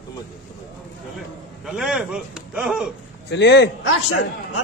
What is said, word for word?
चले चले चलिए।